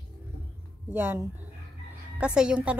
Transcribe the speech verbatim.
Yan. Kasi yung talong